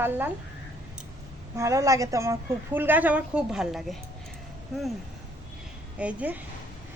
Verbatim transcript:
লাল লাল ভালো লাগে তো আমার খুব, ফুল গাছ আমার খুব ভালো লাগে। হুম এই যে